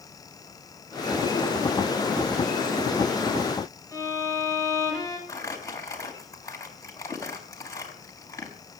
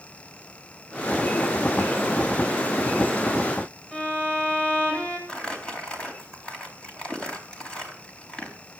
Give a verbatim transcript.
(no speech)